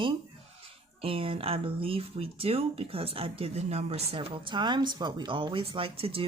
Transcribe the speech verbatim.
And I believe we do, because I did the number several times, but we always like to do